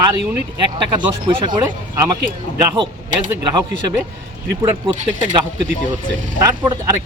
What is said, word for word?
Per unit এক টাকা দশ পয়সা করে আমাকে গ্রাহক অ্যাজ এ গ্রাহক হিসেবে ত্রিপুরার প্রত্যেকটা গ্রাহককে দিতে হচ্ছে। তারপরে আরেক